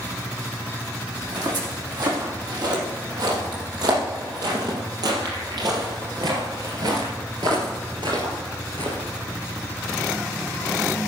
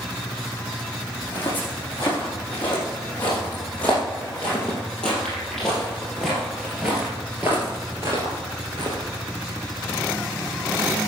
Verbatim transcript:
(no speech)